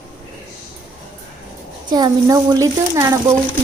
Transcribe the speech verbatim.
જે અમે નવું લીધું ને આને બહુ